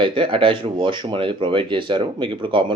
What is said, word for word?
అయితే attached washroom అనేది provide చేశారు. మీకు ఇప్పుడు కామన్